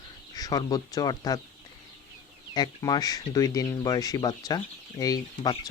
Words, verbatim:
সর্বোচ্চ অর্থাৎ এক মাস দুই দিন বয়সী বাচ্চা। এই বাচ্চা